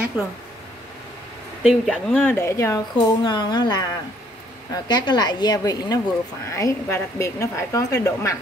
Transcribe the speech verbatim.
luôn. Tiêu chuẩn để cho khô ngon là các cái loại gia vị nó vừa phải, và đặc biệt nó phải có cái độ mặn